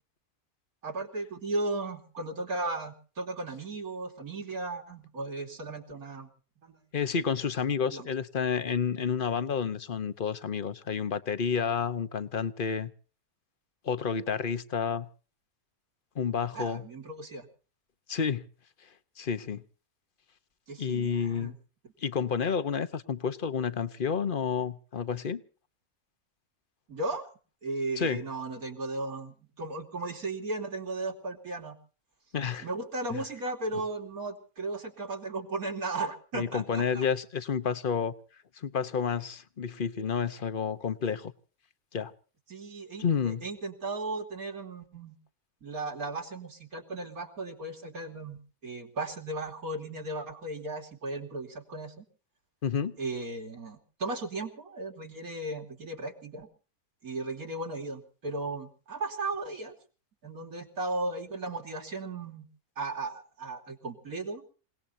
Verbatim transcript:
Aparte de tu tío, cuando toca, toca con amigos, familia, o es solamente una banda Eh, sí, con sus de amigos. Él música. está en, en una banda donde son todos amigos. Hay un batería, un cantante, otro guitarrista, un Ah, bajo. bien producida. Sí, sí, sí. Qué ¿Y, genial. y componer alguna vez has compuesto alguna canción o algo así? ¿Yo? Eh, Sí. no, no tengo dedos. Como, como dice diría, no tengo dedos para el piano. Me gusta la música, pero no creo ser capaz de componer nada. Y componer ya es, es un paso, es un paso más difícil, ¿no? Es algo complejo. Ya. Sí, he, in- he intentado tener mm, la, la base musical con el bajo, de poder sacar eh, bases de bajo, líneas de bajo de jazz y poder improvisar con eso. Ujú. Eh, toma su tiempo, eh, requiere, requiere práctica y requiere buen oído, pero ha pasado días en donde he estado ahí con la motivación a- a- a- al completo